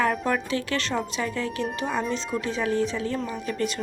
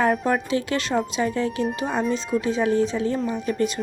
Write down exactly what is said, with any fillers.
তারপর থেকে সব জায়গায় কিন্তু আমি স্কুটি চালিয়ে চালিয়ে মাকে পেছনে